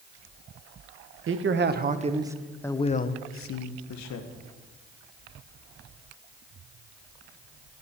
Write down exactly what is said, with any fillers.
Keep your hat, Hawkins, and we'll see the ship.